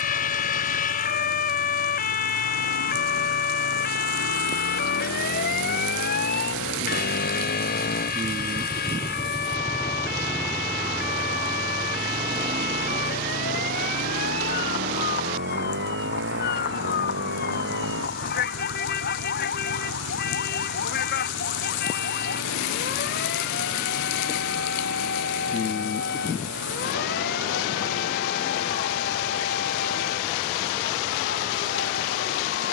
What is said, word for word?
(no speech)